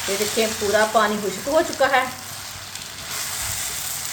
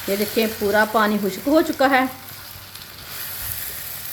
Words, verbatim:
ये देखिए पूरा पानी खुश्क हो चुका है।